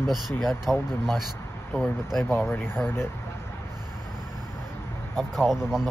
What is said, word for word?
But see, I told them my story, but they've already heard it. I've called them on the